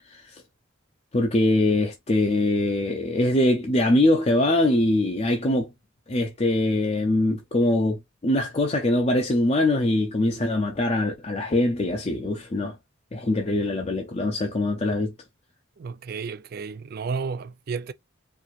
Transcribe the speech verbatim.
porque este, es de, de amigos que van y hay como, este, mm, como unas cosas que no parecen humanos y comienzan a matar a, a la gente y así. Uf, no, es increíble la película, no sé cómo no te la has visto. Ok, ok. No, fíjate.